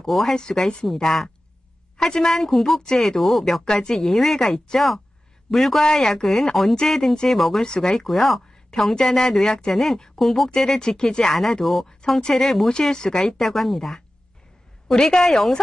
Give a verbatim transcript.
고 할 수가 있습니다. 하지만 공복제에도 몇 가지 예외가 있죠. 물과 약은 언제든지 먹을 수가 있고요. 병자나 노약자는 공복제를 지키지 않아도 성체를 모실 수가 있다고 합니다. 우리가 영상